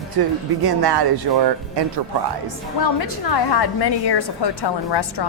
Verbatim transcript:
to begin that as your enterprise? Well, Mitch and I had many years of hotel and restaurant